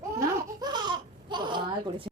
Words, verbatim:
না করেছে